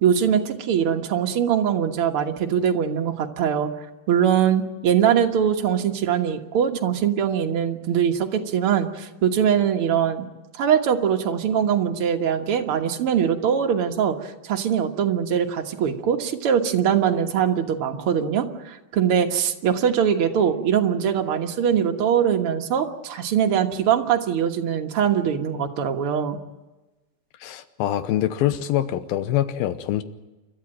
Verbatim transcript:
요즘에 특히 이런 정신건강 문제가 많이 대두되고 있는 것 같아요. 물론 옛날에도 정신질환이 있고 정신병이 있는 분들이 있었겠지만 요즘에는 이런 사회적으로 정신건강 문제에 대한 게 많이 수면 위로 떠오르면서 자신이 어떤 문제를 가지고 있고 실제로 진단받는 사람들도 많거든요. 근데 역설적이게도 이런 문제가 많이 수면 위로 떠오르면서 자신에 대한 비관까지 이어지는 사람들도 있는 것 같더라고요. 아, 근데 그럴 수밖에 없다고 생각해요.